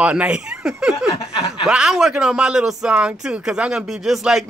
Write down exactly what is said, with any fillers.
all night. But I'm working on my little song too, because I'm going to be just like